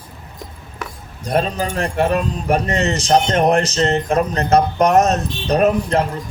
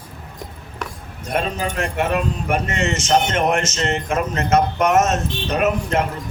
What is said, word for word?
ધર્મ અને કર્મ બંને સાથે હોય છે. કર્મને કાપવા ધર્મ જાગૃત